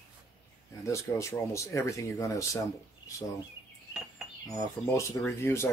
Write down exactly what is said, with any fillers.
And this goes for almost everything you're going to assemble. So uh, for most of the reviews I